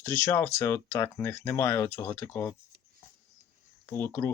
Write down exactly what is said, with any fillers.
зустрічав, це от так, в них немає оцього такого полукруглого